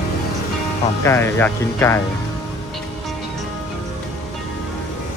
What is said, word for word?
หอมไก่อยากกินไก่